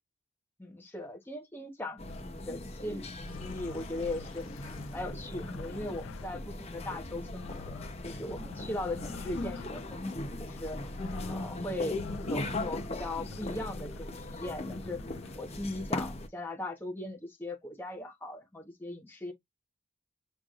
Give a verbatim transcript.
嗯，是的，今天听你讲你的这些旅行经历，我觉得也是蛮有趣的，因为我们在不同的大洲生活，就是我们去到的城市、见识的风景，其实呃会有那种比较不一样的这种体验。但是我听你讲加拿大周边的这些国家也好，然后这些饮食